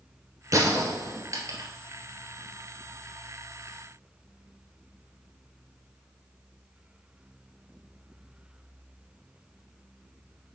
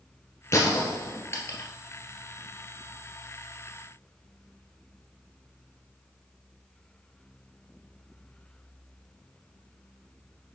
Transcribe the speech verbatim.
(no speech)